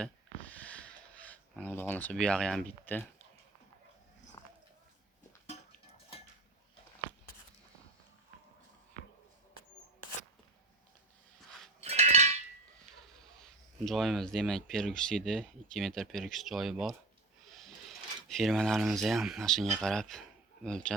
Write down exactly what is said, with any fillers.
Mana xudo xolasa bu yog'i ham bitdi. Joyimiz demak Pergus edi. ikki metr Pergus joyi bor. Fermalarimiz ham mana shunga qarab o'lchab